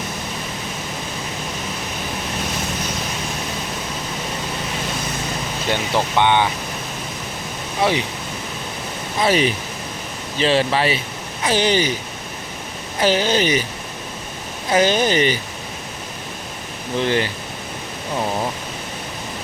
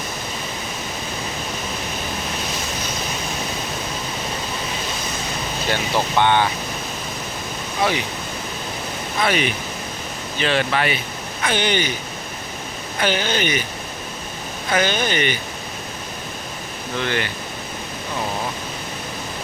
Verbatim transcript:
เชียนตกปลาเอ้ยเอ้ยเยินไปเอ้ยเอ้ยเอ้ยดูดิอ๋อ